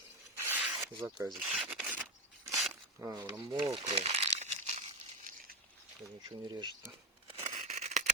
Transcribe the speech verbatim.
заказики. А, она мокрая. Ничего не режет.